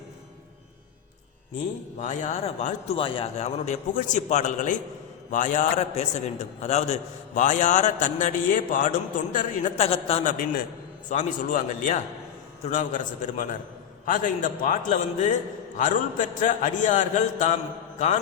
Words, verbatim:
நீ வாயார வாழ்த்துவாயாக. அவனுடைய புகழ்ச்சி பாடல்களை வாயார பேச வேண்டும். அதாவது வாயார தன்னடியே பாடும் தொண்டர் இனத்தகத்தான் அப்படின்னு சுவாமி சொல்லுவாங்க இல்லையா, திருநாவுக்கரசு பெருமானார். ஆக இந்த பாட்டில் வந்து அருள் பெற்ற அடியார்கள் தாம் காண